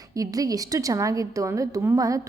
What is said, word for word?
ಇಡ್ಲಿ ಎಷ್ಟು ಚೆನ್ನಾಗಿತ್ತು ಅಂದರೆ ತುಂಬ ಅಂದರೆ